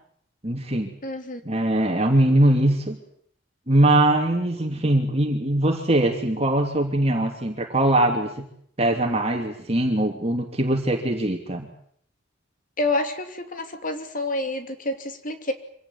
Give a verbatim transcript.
Enfim, Uhum. é, é o mínimo isso. Mas, enfim, e, e você, assim, qual a sua opinião, assim, para qual lado você pesa mais, assim, ou, ou no que você acredita? Eu acho que eu fico nessa posição aí do que eu te expliquei.